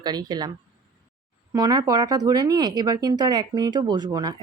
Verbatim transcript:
তরকারি খেলাম। মনার পড়াটা ধরে নিয়ে এবার কিন্তু আর এক মিনিটও বসবো না।